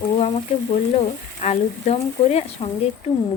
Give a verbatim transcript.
ও আমাকে বলল আলুর দম করে সঙ্গে একটু